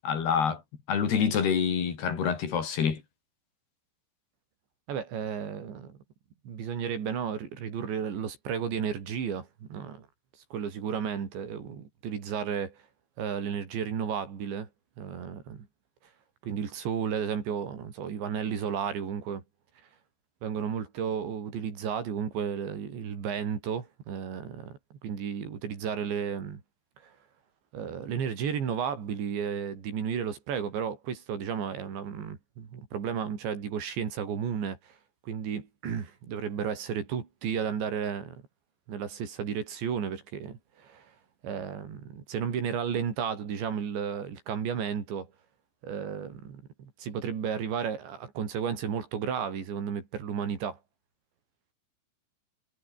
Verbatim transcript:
alla- all'utilizzo dei carburanti fossili. Eh beh, eh, bisognerebbe, no, ri- ridurre lo spreco di energia, no? S- quello sicuramente, eh, utilizzare eh, l'energia rinnovabile, eh, quindi il sole, ad esempio, non so, i pannelli solari comunque vengono molto utilizzati, comunque il il vento, eh, quindi utilizzare le, eh, le energie rinnovabili e diminuire lo spreco, però questo diciamo è una- un problema, cioè, di coscienza comune, quindi dovrebbero essere tutti ad andare nella stessa direzione perché ehm, se non viene rallentato diciamo il, il cambiamento ehm, si potrebbe arrivare a a conseguenze molto gravi secondo me per l'umanità.